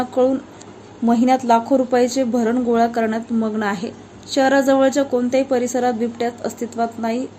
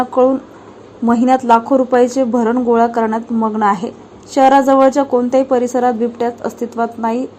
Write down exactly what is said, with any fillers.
कळून महिन्यात लाखो रुपयाचे भरण गोळा करण्यात मग्न आहे. शहराजवळच्या कोणत्याही परिसरात बिबट्या अस्तित्वात नाही.